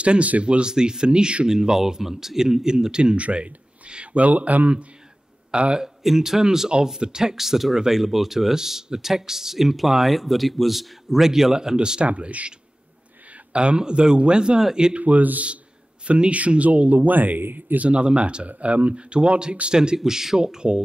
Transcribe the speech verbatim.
extensive was the Phoenician involvement in, in the tin trade. Well, um, uh, in terms of the texts that are available to us, the texts imply that it was regular and established, um, though whether it was Phoenicians all the way is another matter. Um, to what extent it was short haul